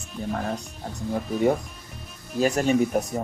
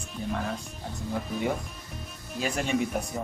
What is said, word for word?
llamadas al Señor tu Dios. Y esa es la invitación.